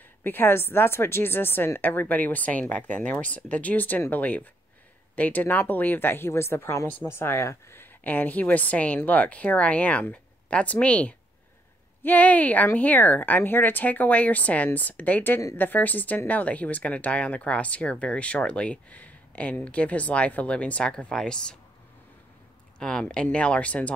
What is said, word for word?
Because that's what Jesus and everybody was saying back then. They were the Jews didn't believe. They did not believe that he was the promised Messiah. And he was saying, look, here I am. That's me. Yay, I'm here. I'm here to take away your sins. They didn't, the Pharisees didn't know that he was going to die on the cross here very shortly and give his life a living sacrifice um, and nail our sins on